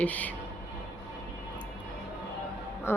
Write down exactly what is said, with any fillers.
fish.